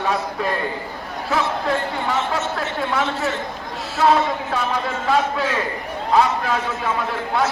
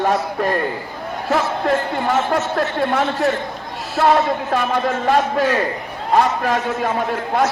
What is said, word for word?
লাগবে, প্রত্যেকটি প্রত্যেকটি মানুষের সহযোগিতা আমাদের লাগবে। আপনারা যদি আমাদের